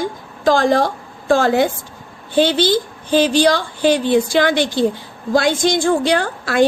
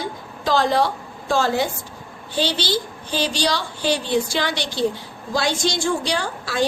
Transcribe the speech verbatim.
taller, tallest, heavy, heavier, heaviest। यहाँ देखिए y change हो गया, I